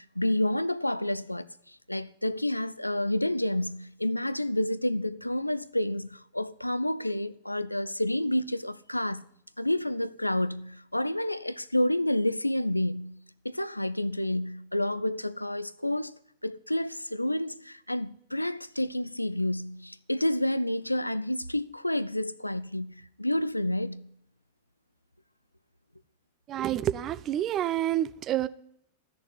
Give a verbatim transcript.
beyond the popular spots. Like Turkey has uh, hidden gems. Imagine visiting the thermal springs of Pamukkale or the serene beaches of Kars away from the crowd, or even exploring the Lycian Way. It's a hiking trail along with turquoise coast with cliffs, ruins, and breathtaking sea views. It is where nature and history coexist quietly. Beautiful, right? Yeah, exactly. And uh,